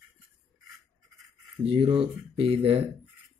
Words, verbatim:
zero pay the